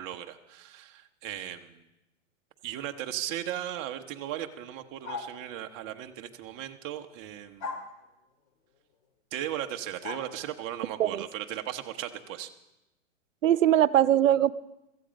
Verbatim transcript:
logra. Eh, y una tercera, a ver, tengo varias, pero no me acuerdo, no se me viene a la mente en este momento. Eh, te debo la tercera, te debo la tercera porque ahora no me acuerdo, pero te la paso por chat después. Sí, sí me la pasas luego